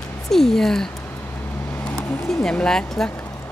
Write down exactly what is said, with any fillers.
Szia! Így nem látlak.